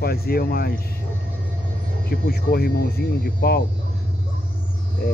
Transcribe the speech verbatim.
fazer umas tipo uns corrimãozinhos de pau.